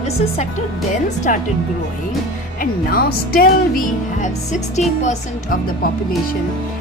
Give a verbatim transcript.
services sector then started growing, and now still we have sixty percent of the population